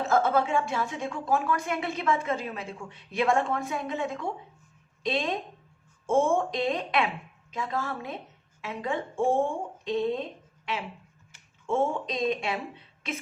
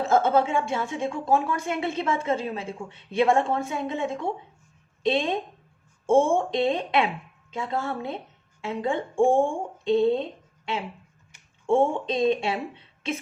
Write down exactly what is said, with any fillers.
अब अगर आप ध्यान से देखो कौन कौन से एंगल की बात कर रही हूँ मैं, देखो ये वाला कौन सा एंगल है, देखो ए ओ ए एम, क्या कहा हमने, angle O A M, O A M